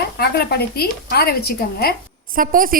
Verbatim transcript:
அகலப்படுத்தி ஆற வச்சுக்கோங்க. சப்போஸ்